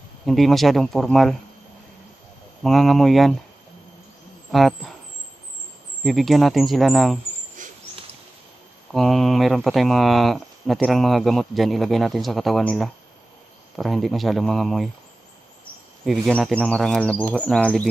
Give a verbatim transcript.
hindi masyadong formal. Mangangamoy yan. At bibigyan natin sila ng, kung mayroon pa tayong mga natirang mga gamot dyan, ilagay natin sa katawan nila para hindi masyadong mangamoy. Bibigyan natin ng marangal na, buha, na libing.